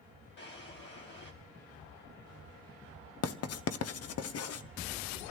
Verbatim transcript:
(no speech)